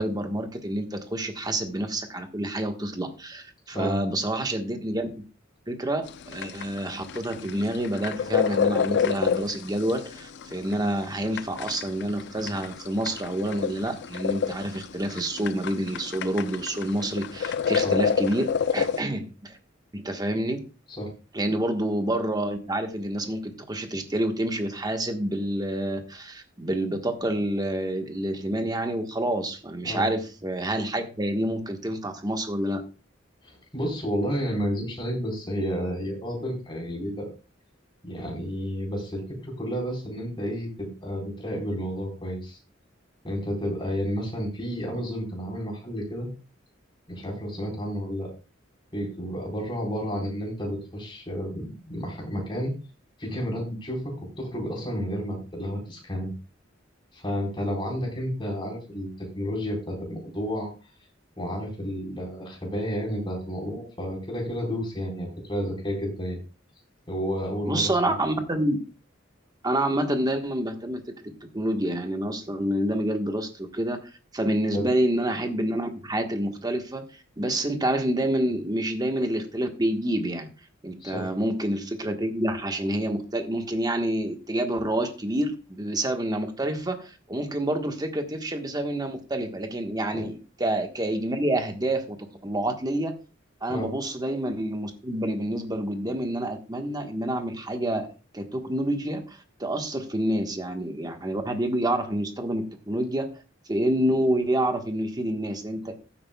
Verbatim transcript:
الهايبر ماركت اللي انت تخش تحاسب بنفسك على كل حاجه وتطلع. اه فبصراحه شدتني جامد فكره، آه، حطيتها في دماغي، بدات فعلا ان انا اعمل لها دراسه جدوى في ان انا هينفع اصلا ان انا انفذها في مصر اولا ولا لا، لان انت عارف اختلاف السوق ما بين السوق الاوروبي والسوق المصري في اختلاف كبير. انت فاهمني؟ صح. لان برضو بره انت عارف ان الناس ممكن تخش تشتري وتمشي وتحاسب بال بالبطاقه ال- الائتمان يعني وخلاص، فمش اه عارف هل حاجه زي دي ممكن تنفع في مصر ولا لا. بص والله يعني ما اكذبش عليك، بس هي هي اه تنفع يعني ليه لأ؟ يعني بس الفكرة كلها بس إن أنت إيه تبقى بتراقب الموضوع كويس. أنت تبقى يعني مثلا في أمازون كان عامل محل كده، مش عارف لو سمعت عنه ولا لأ. بيبقى بره عبارة عن إن أنت بتخش مح- مكان فيه كاميرات بتشوفك وبتخرج أصلا من غير ما اللي هو تسكان. فأنت لو عندك أنت عارف التكنولوجيا بتاعت الموضوع وعارف الخبايا يعني بتاعت الموضوع، فكده كده دوس يعني. هي فكرة ذكية جدا يعني. هو أول بص مرة انا أسمع. عامه انا عامه دايما بهتم بفكره التكنولوجيا، يعني انا اصلا من ده مجال دراستي وكده، فبالنسبه حلو. لي ان انا احب ان انا اعمل حياتي المختلفه. بس انت عارف ان دايما مش دايما الاختلاف بيجيب يعني، صح. انت ممكن الفكره تنجح عشان هي مختلف، ممكن يعني تجاب الرواج كبير بسبب انها مختلفه، وممكن برضو الفكره تفشل بسبب انها مختلفه. لكن صح. يعني ك... كاجمالي اهداف وتطلعات ليا، انا اه ببص دايما للمستقبل بالنسبه لقدام، ان انا اتمنى ان انا اعمل حاجه كتكنولوجيا تأثر في الناس. يعني يعني الواحد يجي يعرف انه يستخدم التكنولوجيا في انه يعرف انه يفيد الناس. انت